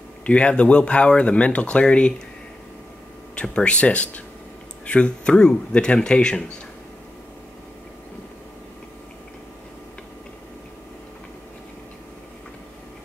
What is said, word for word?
Do you have the willpower, the mental clarity to persist through, through the temptations?